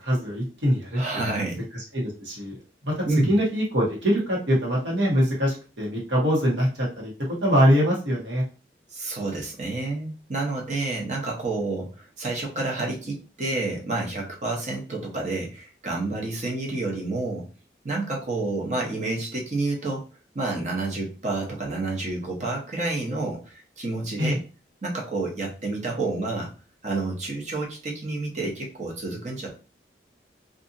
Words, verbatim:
数を一気にやるっていうのは難はい。しいですし、またうん。次の日以降できるかっていうとまたね、難しくて三日坊主になっちゃったりってこともあり得ますよね。そうですね。なので、なんかこう、最初から張り切って、まあ、ひゃくパーセントとかで頑張りすぎるよりも、なんかこう、まあ、イメージ的に言うと、まあ、ななじゅっパーとかななじゅうごパーくらいの気持ちええ。で、なんかこうやってみた方が、あの、中長期的に見て結構続くんじゃ